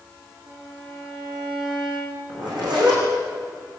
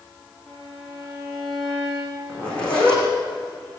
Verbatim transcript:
(no speech)